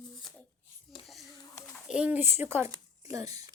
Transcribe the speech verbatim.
En güçlü kartlar.